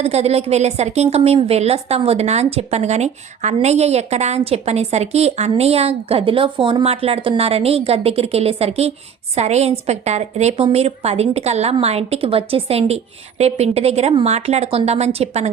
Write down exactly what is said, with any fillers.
గదిలోకి వెళ్ళేసరికి ఇంకా మేము వెళ్ళొస్తాం వదినా అని చెప్పాను. కానీ అన్నయ్య ఎక్కడా అని చెప్పనేసరికి అన్నయ్య గదిలో ఫోన్ మాట్లాడుతున్నారని గది దగ్గరికి వెళ్ళేసరికి సరే ఇన్స్పెక్టర్, రేపు మీరు పదింటికల్లా మా ఇంటికి వచ్చేసేయండి, రేపు ఇంటి దగ్గర మాట్లాడుకుందామని చెప్పాను.